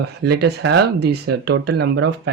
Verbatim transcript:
let us have this uh, total number of